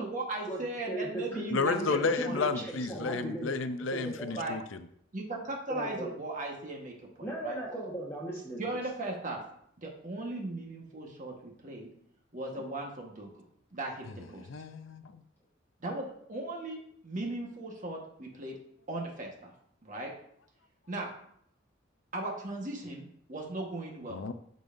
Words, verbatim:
what I said, and maybe you Lorenzo, let him land, please. Let him, let him, let him finish right. talking. You can capitalize on what I say and make a point. No, no, right? no, no, no, I'm listening. During the first half, the only meaningful shot we played was the one from Dogu that hit the post. That was the only meaningful shot we played on the first half, right? Now, our transition was not going well.